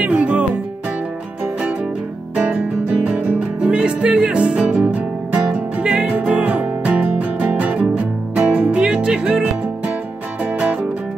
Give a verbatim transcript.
Rainbow. Mysterious. Rainbow. Beautiful.